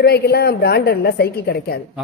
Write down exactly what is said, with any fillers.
ரூபாய்க்கெல்லாம் பிராண்டட்ல cycle கிடைக்காது.